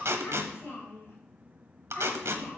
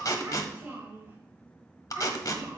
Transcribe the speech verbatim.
Okay. Okay.